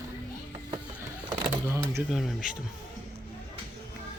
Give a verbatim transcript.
Daha önce görmemiştim.